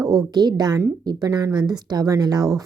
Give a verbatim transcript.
Okay done. இப்போ நான் வந்து ஸ்டவ்வை நல்லா ஆஃப்